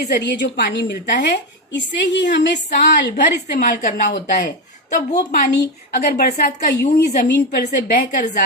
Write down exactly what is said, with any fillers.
जरिए जो पानी मिलता है इसे ही हमें साल भर इस्तेमाल करना होता है। तो वो पानी अगर बरसात का यूं ही जमीन पर से बहकर